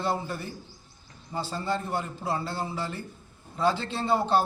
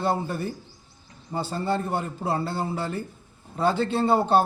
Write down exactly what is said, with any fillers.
ఉంటుంది. మా సంఘానికి వారు ఎప్పుడూ అండగా ఉండాలి. రాజకీయంగా ఒక